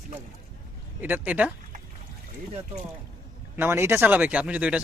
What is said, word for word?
এটা এটা এইটা তো না মানে এটা চালাবে কি আপনি যদি ওইটা